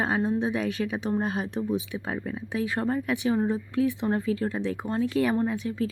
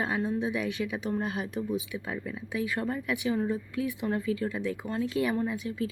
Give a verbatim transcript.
আনন্দ দেয় সেটা তোমরা হয়তো বুঝতে পারবে না। তাই সবার কাছে অনুরোধ, প্লিজ তোমরা ভিডিওটা দেখো। অনেকেই এমন আছে